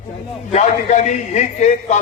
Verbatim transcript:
त्या ठिकाणी ही केस